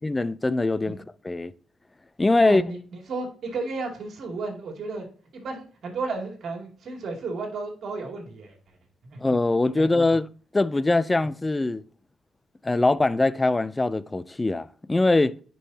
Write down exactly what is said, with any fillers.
令人真的有点可悲。因哦，为你你说一个月要存四五万，我觉得一般很多人可能薪水四五万都都有问题耶。呃，我觉得这比较像是呃老板在开玩笑的口气啊，因为